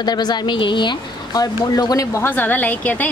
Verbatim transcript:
सदर बाज़ार में यही है और लोगों ने बहुत ज़्यादा लाइक किया था।